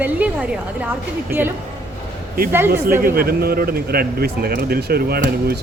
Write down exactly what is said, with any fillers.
വലിയ കാര്യമാണ്. അതിൽ ആർക്ക് കിട്ടിയാലും ഈ ബിസിനസ്സിലേക്ക് വരുന്നവരോട് ഒരു അഡ്വൈസ് ഉണ്ട്. കാരണം ദിൽഷ ഒരുപാട് അനുഭവിച്ചു